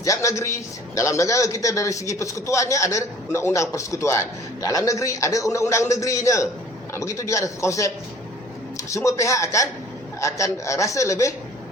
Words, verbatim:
Setiap negeri, dalam negara kita dari segi persekutuannya ada undang-undang persekutuan. Dalam negeri ada undang-undang negerinya. Ha, begitu juga ada konsep. Semua pihak akan akan rasa lebih